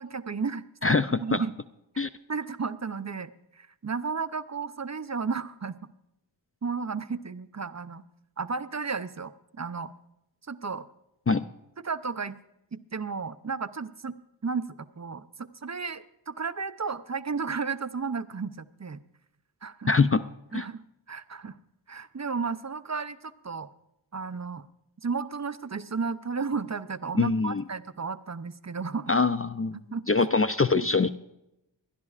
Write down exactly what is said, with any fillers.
客いない人になって終わったので、なかなかこう、それ以上のあのものがないというか、あの、アパリ島ではですよ、あの、ちょっと、はい。プタとか行っても、なんかちょっとつ、なんつうかこう、そそれと比べると、体験と比べるとつまんなく感じちゃって、でもまあ、その代わりちょっと、あの、地元の人と一緒の食べ物食べたからお腹壊しうん。たりとかはあったんですけど、ああ、地元の人と一緒に。